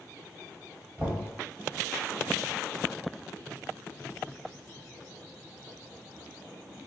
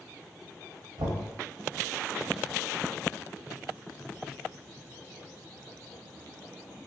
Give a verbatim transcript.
(no speech)